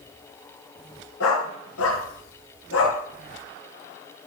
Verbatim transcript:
(no speech)